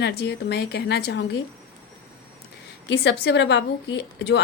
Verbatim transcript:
Energy है। तो मैं ये कहना चाहूँगी कि सबसे बड़ा बाबू कि जो